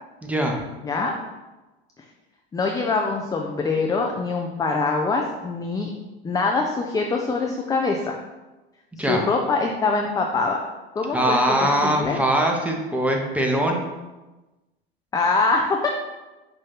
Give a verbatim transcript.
Ya. ¿ya? No llevaba un sombrero, ni un paraguas, ni nada sujeto sobre su cabeza. Su Ya. ropa estaba empapada. ¿Cómo fue esto Ah, posible? fácil, pues, pelón. Ah,